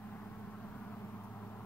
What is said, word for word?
(no speech)